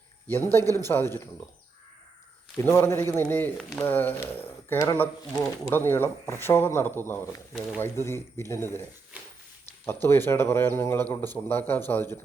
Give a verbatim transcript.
എന്തെങ്കിലും സാധിച്ചിട്ടുണ്ടോ? ഇന്ന് പറഞ്ഞിരിക്കുന്ന ഇനി കേരളം ഉടനീളം പ്രക്ഷോഭം നടത്തുമെന്നാണ് പറഞ്ഞത്. വൈദ്യുതി ബില്ലിനെതിരെ പത്ത് പൈസയുടെ പറയാൻ നിങ്ങളെ കൊണ്ട് സ്വന്താക്കാൻ സാധിച്ചിട്ടുണ്ട്.